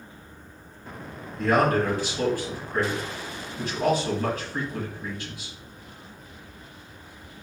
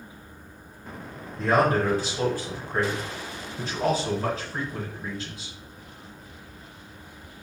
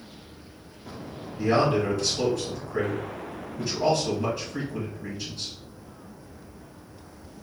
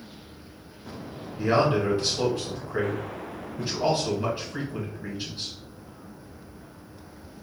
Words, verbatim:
Beyond it are the slopes of the crater, which are also much frequented regions.